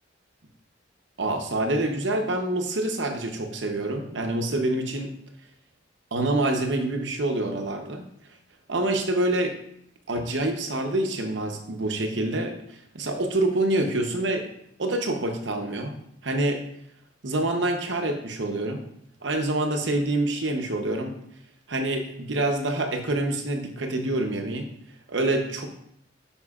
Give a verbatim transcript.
Aa, sade de güzel. Ben mısırı sadece çok seviyorum. Yani mısır benim için ana malzeme gibi bir şey oluyor oralarda. Ama işte böyle acayip sardığı için baz- bu şekilde. Mesela oturup onu yapıyorsun ve o da çok vakit almıyor. Hani zamandan kâr etmiş oluyorum. Aynı zamanda sevdiğim bir şey yemiş oluyorum. Hani biraz daha ekonomisine dikkat ediyorum yemeği. Öyle çok